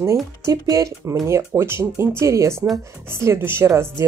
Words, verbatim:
Теперь мне очень интересно в следующий раз сделать